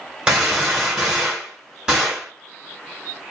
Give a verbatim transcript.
(no speech)